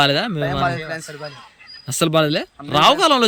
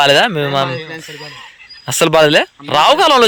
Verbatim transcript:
బాలేదా మేము అస్సలు బాలేలే రావు కాలంలో